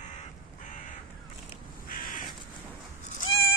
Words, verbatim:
(no speech)